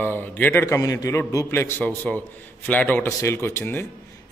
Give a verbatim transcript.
Gated కమ్యూనిటీలో duplex house flat ఒకటి సేల్కి వచ్చింది.